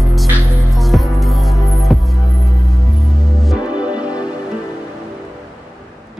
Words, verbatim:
(no speech)